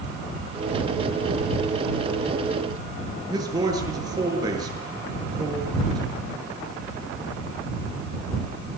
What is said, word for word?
His voice was a full bass, cold and tender.